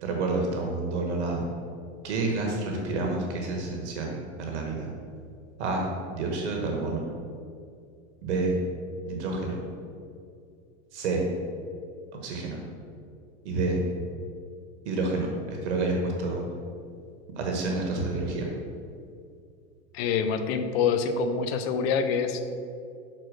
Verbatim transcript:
Te recuerdo, estamos dando la ¿qué gas respiramos que es esencial para la vida? A, dióxido de carbono. B, nitrógeno. C, oxígeno. Y D, hidrógeno. Espero que hayas puesto atención en la clase de biología. Eh, Martín, puedo decir con mucha seguridad que es